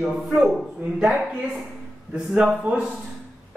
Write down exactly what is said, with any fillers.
of flow. So in that case, this is our first